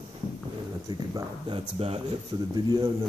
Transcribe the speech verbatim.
And I think about that's about it for the video.